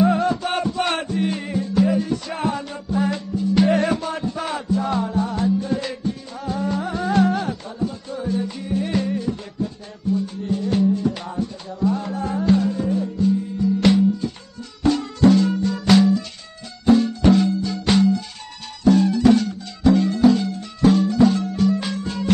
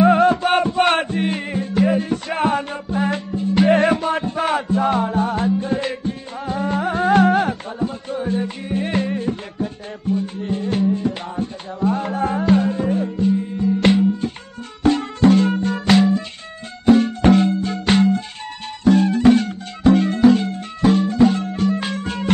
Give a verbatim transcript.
बाबा जी तेरी शान पे माता सारा करेगी कलम तोड़ेगी देखते पुंजे रात जवाड़ा